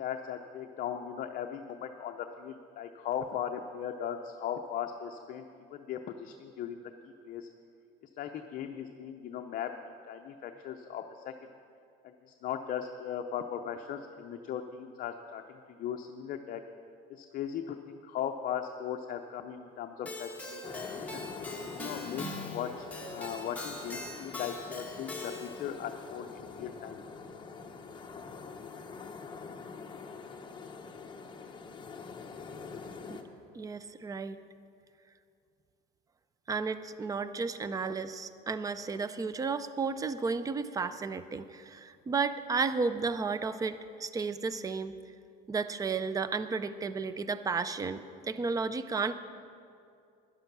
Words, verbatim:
stats that break down, you know, every moment on the field, like how far a player runs, how fast they sprint, even their positioning during the key plays. It's like a game is being, you know, mapped in tiny fractions of a second. And it's not just uh, for professionals. Amateur teams are starting to use similar tech. It's crazy to think how far sports have come in terms of strategy and execution. You know, makes watch uh, watching games feel like uh, seeing the future unfold in real time. Yes, right. And it's not just analysis. I must say, the future of sports is going to be fascinating. But I hope the heart of it stays the same, the thrill, the unpredictability, the passion. Technology can't